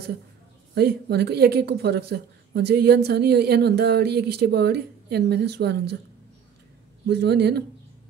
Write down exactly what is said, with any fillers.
छ है भनेको एक एक को फरक छ भन्छ n छ नि यो n भन्दा अगाडि एक स्टेप अगाडि n - वन हुन्छ बुझ्नुभयो नि हैन